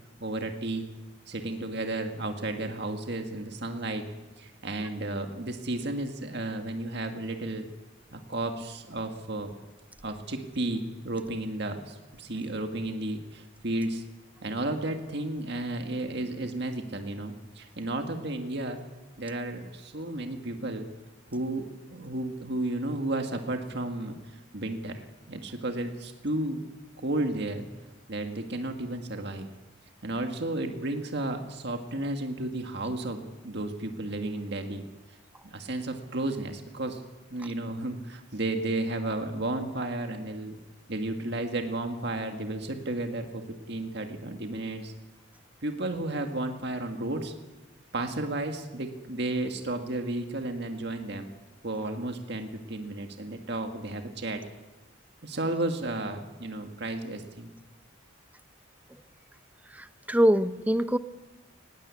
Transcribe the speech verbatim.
over a tea, sitting together outside their houses in the sunlight. And uh, this season is uh, when you have little uh, cobs of uh, of chickpea roping in the sea, uh, roping in the fields, and all of that thing uh, is is magical. You know, in north of the India, there are so many people who who who you know who are suffered from winter. It's because it's too cold there that they cannot even survive. And also it brings a softness into the house of those people living in Delhi, a sense of closeness, because you know they they have a warm fire, and they'll they'll utilize that warm fire. They will sit together for fifteen, thirty, twenty minutes. People who have bonfire on roads, passerbys, they they stop their vehicle and then join them for almost ten, fifteen minutes, and they talk, they have a chat. It's always uh, you know priceless thing. True. In